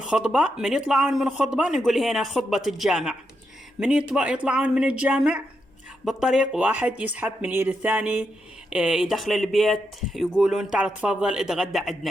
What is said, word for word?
خطبة، من يطلعون من خطبة نقول هنا خطبة الجامع. من يطلعون من الجامع بالطريق واحد يسحب من ايد الثاني يدخل البيت، يقولون تعال تفضل اتغدى عندنا.